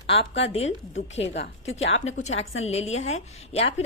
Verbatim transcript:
आपका दिल दुखेगा क्योंकि आपने कुछ एक्शन ले लिया है या फिर